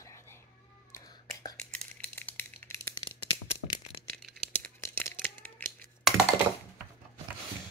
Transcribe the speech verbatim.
What are they? Okay, good.